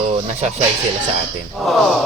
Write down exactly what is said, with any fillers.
So, nasyasay sila sa atin.